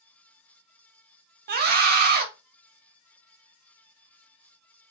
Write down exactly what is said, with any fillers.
Ah!